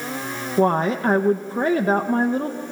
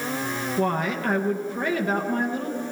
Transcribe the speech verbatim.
Why, I would pray about my little